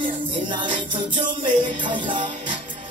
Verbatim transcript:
In a little Jamaica, yeah.